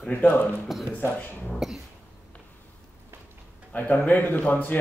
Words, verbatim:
return to the reception. I convey to the concierge